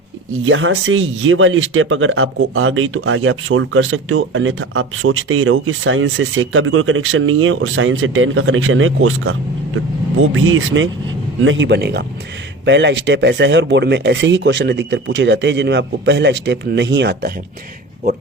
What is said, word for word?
यहाँ से ये वाली स्टेप अगर आपको आ गई तो आगे आप सोल्व कर सकते हो, अन्यथा आप सोचते ही रहो कि साइन से सेक का भी कोई कनेक्शन नहीं है और साइन से टेन का कनेक्शन है कोस का, तो वो भी इसमें नहीं बनेगा। पहला स्टेप ऐसा है और बोर्ड में ऐसे ही क्वेश्चन अधिकतर पूछे जाते हैं जिनमें आपको पहला स्टेप नहीं आता है। और